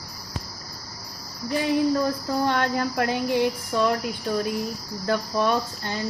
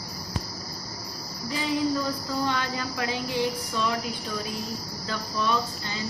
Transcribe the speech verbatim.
जय हिंद दोस्तों, आज हम पढ़ेंगे एक short story the fox and